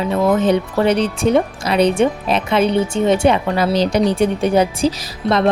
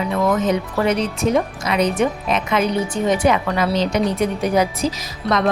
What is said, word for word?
মানে ও হেল্প করে দিচ্ছিল। আর এই যে এক হাঁড়ি লুচি হয়েছে, এখন আমি এটা নিচে দিতে যাচ্ছি। বাবা